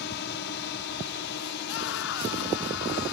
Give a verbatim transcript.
(no speech)